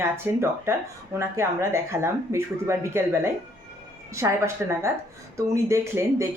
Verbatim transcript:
আছেন ডক্টর, ওনাকে আমরা দেখালাম বৃহস্পতিবার বিকেলবেলায় সাড়ে পাঁচটা নাগাদ। তো উনি দেখলেন, দেখে